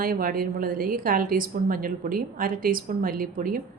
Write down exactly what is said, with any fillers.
നന്നായി വാടി വരുമ്പോൾ അതിലേക്ക് കാൽ ടീസ്പൂൺ മഞ്ഞൾപ്പൊടിയും അര ടീസ്പൂൺ മല്ലിപ്പൊടിയും